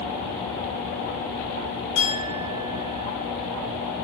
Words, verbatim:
(no speech)